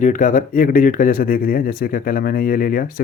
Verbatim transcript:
digit का अगर एक डिजिट का जैसे देख लिया, जैसे क्या कहला मैंने ये ले लिया